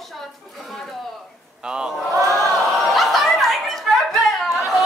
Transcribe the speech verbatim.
Shot tomato. Oh.